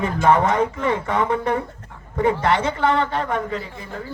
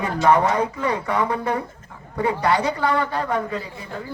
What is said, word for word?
लावा ऐकलंय का मंडळी? डायरेक्ट लावा काय भानगड आहे?